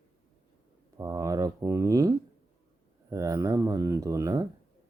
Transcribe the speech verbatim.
పారకుమి రణమందున